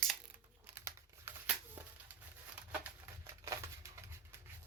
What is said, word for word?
(no speech)